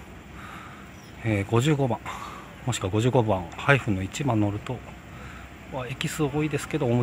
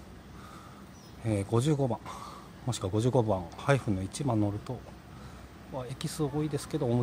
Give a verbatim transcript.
えー、ごじゅうごばんもしくはごじゅうごばんハイフンのいちばん乗ると、わエキス多いですけど